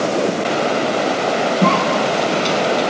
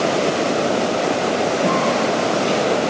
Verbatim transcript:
(no speech)